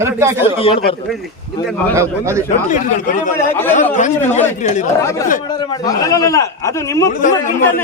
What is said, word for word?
ಅದು ನಿಮ್ಮ